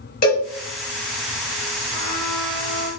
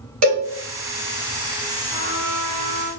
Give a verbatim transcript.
(no speech)